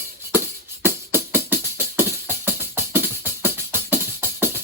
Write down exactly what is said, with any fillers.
(no speech)